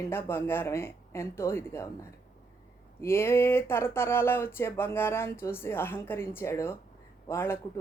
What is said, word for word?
నిండా బంగారమే, ఎంతో ఇదిగా ఉన్నారు. ఏ తరతరాల వచ్చే బంగారాన్ని చూసి అహంకరించాడో వాళ్ళ కుటుంబం